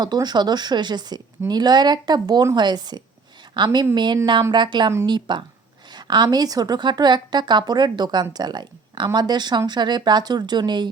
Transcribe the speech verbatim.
নতুন সদস্য এসেছে, নিলয়ের একটা বোন হয়েছে। আমি মেয়ের নাম রাখলাম নিপা। আমি ছোটোখাটো একটা কাপড়ের দোকান চালাই। আমাদের সংসারে প্রাচুর্য নেই,